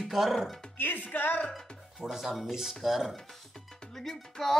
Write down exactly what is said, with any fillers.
कर किस कर थोड़ा सा मिस कर लेकिन